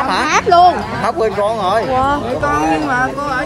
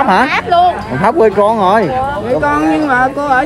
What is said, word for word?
Hả? Luôn. Hấp quê con rồi. Vậy con mà cô ở